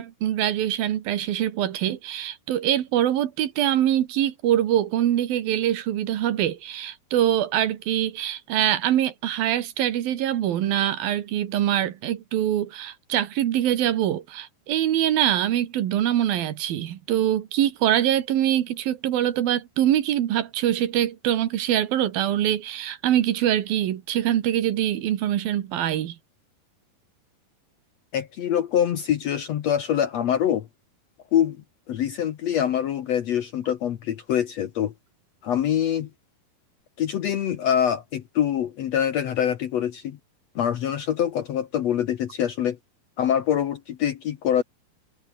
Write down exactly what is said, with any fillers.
Graduation প্রায় শেষের পথে। তো এর পরবর্তীতে আমি কি করব, কোন দিকে গেলে সুবিধা হবে, তো আর কি আহ, আমি হায়ার স্টাডিজে যাব না আর কি তোমার একটু চাকরির দিকে যাব, এই নিয়ে না আমি একটু দোনামোনায় আছি। তো কি করা যায় তুমি কিছু একটু বলো তো, বা তুমি কি ভাবছো সেটা একটু আমাকে শেয়ার করো, তাহলে আমি কিছু আর কি সেখান থেকে যদি ইনফরমেশন পাই। একই রকম সিচুয়েশন তো আসলে আমারও। খুব রিসেন্টলি আমারও গ্রাজুয়েশনটা কমপ্লিট হয়েছে। তো আমি কিছুদিন আহ, একটু ইন্টারনেটে ঘাটাঘাটি করেছি, মানুষজনের সাথেও কথাবার্তা বলে দেখেছি আসলে আমার পরবর্তীতে কি করা